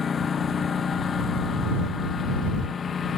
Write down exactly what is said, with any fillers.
(no speech)